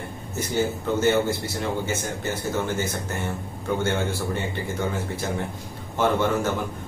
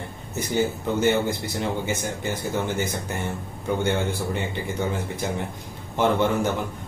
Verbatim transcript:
इसलिए प्रभुदेवा को इस पिक्चर में आपको गेस्ट अपीयरेंस के तौर में देख सकते हैं। प्रभुदेवा जो सपोर्टिंग एक्टर के तौर में इस पिक्चर में, और वरुण धवन